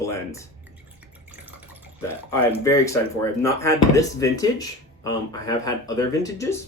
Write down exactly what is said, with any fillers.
blend that I'm very excited for. I've not had this vintage. Um, I have had other vintages.